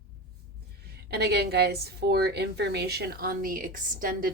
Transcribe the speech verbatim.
And again, guys, for information on the extended